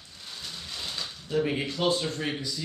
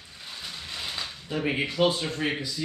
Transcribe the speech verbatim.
Let me get closer for you to see.